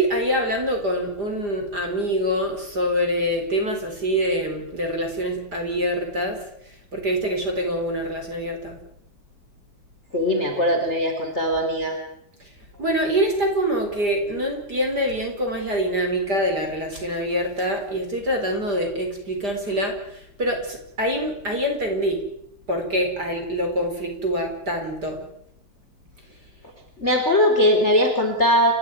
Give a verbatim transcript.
Ahí hablando con un amigo sobre temas así de, de relaciones abiertas, porque viste que yo tengo una relación abierta. Sí, me acuerdo que me habías contado, amiga. Bueno, y él está como que no entiende bien cómo es la dinámica de la relación abierta y estoy tratando de explicársela, pero ahí, ahí entendí por qué a él lo conflictúa tanto. Me acuerdo que me habías contado